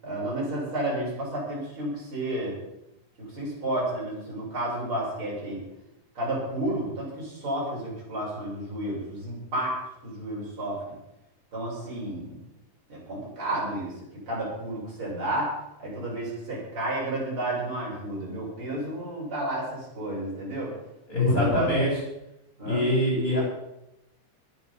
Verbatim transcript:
Hã, não necessariamente passatempo tinham que ser tinham que ser esportes, né, mas assim, no caso do basquete aí, cada pulo, tanto que sofre as articulações dos joelhos, os impactos que os joelhos sofrem. Então, assim, é complicado isso, que cada pulo que você dá, aí toda vez que você cai, a gravidade não ajuda. Meu peso não tá lá essas coisas, entendeu? Exatamente. E, e a-